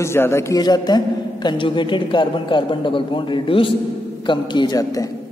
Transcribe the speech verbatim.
ज्यादा किए जाते हैं, conjugated carbon carbon double bond radius कम किए जाते हैं।